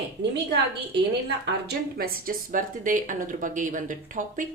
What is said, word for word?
ನಿಮಗಾಗಿ ಏನೆಲ್ಲ urgent messages ಬರ್ತಿದೆ ಅನ್ನೋದ್ರ ಬಗ್ಗೆ ಈ ಒಂದು ಟಾಪಿಕ್